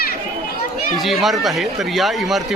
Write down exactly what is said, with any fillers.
ही जी इमारत आहे तर या इमारती